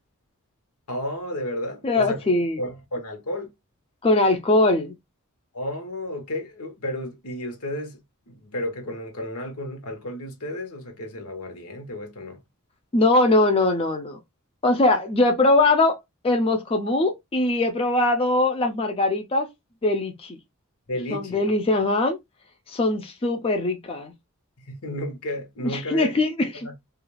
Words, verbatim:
Oh, ¿de verdad? O Pero sea, sí, con, con alcohol. con alcohol. Oh, ok. Pero, ¿y ustedes, pero que con, un- con un alcohol, alcohol de ustedes? O sea, ¿que es el aguardiente o esto no? No, no, no, no, no. O sea, yo he probado el Moscomú y he probado las margaritas de lichi. De Son lichi, ¿no? delicias, ajá. Son súper ricas. Nunca, nunca había escuchado.